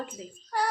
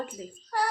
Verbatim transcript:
घातले